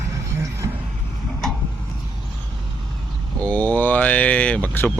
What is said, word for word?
โอ้ยบักซุป